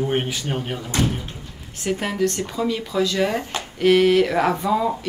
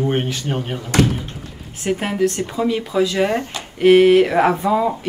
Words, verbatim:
C'est un de ses premiers projets et avant